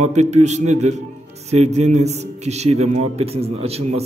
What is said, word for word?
Muhabbet büyüsü nedir? Sevdiğiniz kişiyle muhabbetinizin açılması